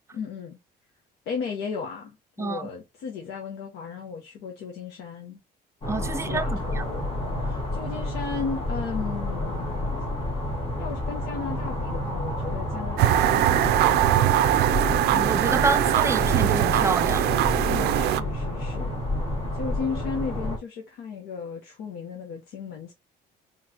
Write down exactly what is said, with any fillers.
嗯嗯，北美也有啊，嗯，我自己在温哥华，然后我去过旧金山。哦，旧金山怎么样？旧金山，嗯，要是跟加拿大比的话，我觉得加拿大更好。我觉得当期那一片就很漂亮。是是是，旧金山那边就是看一个出名的那个金门